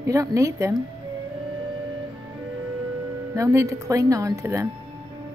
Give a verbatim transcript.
You don't need them. No need to cling on to them.